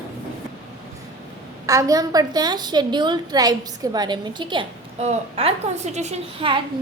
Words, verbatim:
आगे हम पढ़ते हैं शेड्यूल्ड ट्राइब्स के बारे में, ठीक है। Our constitution had